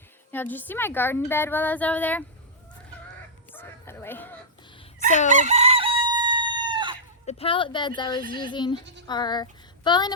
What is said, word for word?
Now, did you see my garden bed while I was over there? Let's put that away. So, the pallet beds I was using are falling